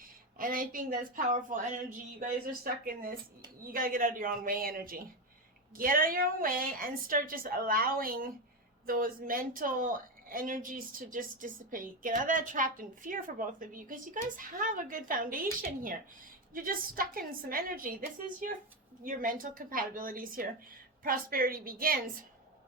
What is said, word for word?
And I think that's powerful energy. You guys are stuck in this. You got to get out of your own way energy. Get out of your own way and start just allowing those mental energies to just dissipate. Get out of that trapped in fear for both of you, because you guys have a good foundation here. You're just stuck in some energy. This is your, your mental compatibilities here. Prosperity begins.